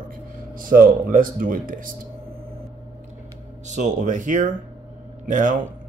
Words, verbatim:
So let's do a test. So over here, now